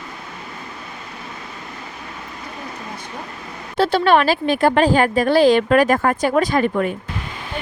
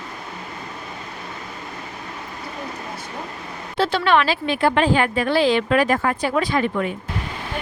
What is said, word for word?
তো তোমরা অনেক মেকআপ আর হেয়ার দেখলে, এরপরে দেখা হচ্ছে একবার শাড়ি পরে।